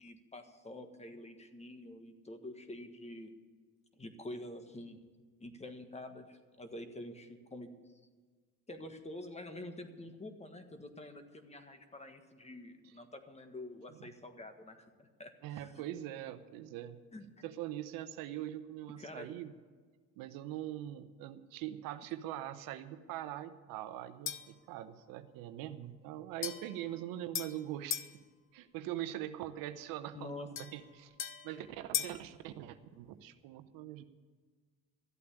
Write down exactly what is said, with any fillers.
e paçoca e leitinho e todo cheio de, de coisas assim incrementadas, mas aí que a gente come, que é gostoso, mas ao mesmo tempo com culpa, né? Que eu tô traindo aqui a minha raiz paraense de não estar tá comendo açaí salgado, né? É, pois é, pois é. Você falando isso em açaí, hoje eu comi um açaí, cara, mas eu não... Eu tinha, tava escrito lá, açaí do Pará e tal. Aí eu falei, cara, será que é mesmo? Então, aí eu peguei, mas eu não lembro mais o gosto. Porque eu misturei com o tradicional também. Mas ele era apenas bem, né? Tipo, muito mais...